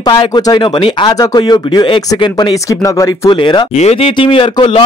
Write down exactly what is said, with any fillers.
पाएको छैन भने आजको यो भिडियो एक सेकेन्ड पनि स्किप नगरी फुल हेर। यदि तिमीहरुको